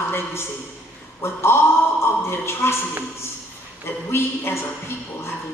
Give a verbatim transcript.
legacy with all of the atrocities that we as a people have